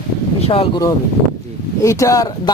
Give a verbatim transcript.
বিশাল গরু হবে। এইটার